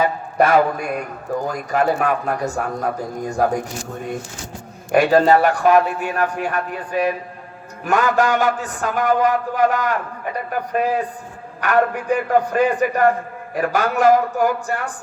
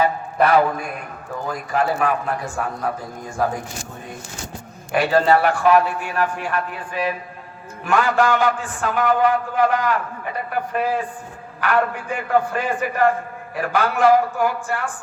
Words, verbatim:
তাহলে তো ওই কালেমা আপনাকে জান্নাতে নিয়ে যাবে কি করে? এই জন্য আল্লাহ খালিদিনা ফিহা দিয়েছেন মা দামাতিস সামাওয়াত ওয়াল আরদ। এটা একটা ফ্রেজ, আরবিতে একটা ফ্রেজ, এটা এর বাংলা অর্থ হচ্ছে